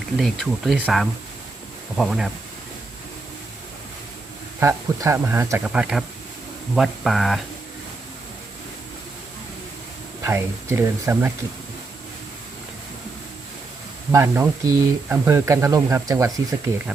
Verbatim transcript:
เลขถูกตัวที่สามพร้อมกันครับพระพุทธมหาจักรพรรดิครับวัดป่าไผ่เจริญสำนักกิจบ้านน้องกีอำเภอกันทล่มครับจังหวัดศรีสะเกษครับ